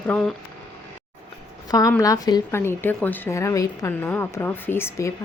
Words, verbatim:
அப்புறம் ஃபார்ம்லாம் ஃபில் பண்ணிவிட்டு கொஞ்சம் நேரம் வெயிட் பண்ணோம். அப்புறம் ஃபீஸ் பே